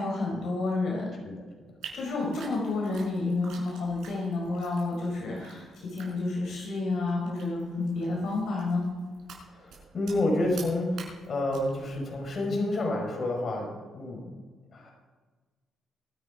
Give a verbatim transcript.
还有很多人，就这种这么多人，你有没有什么好的建议能够让我就是提前就是适应啊，或者有什么别的方法呢？嗯，我觉得从呃，就是从身心上来说的话，嗯，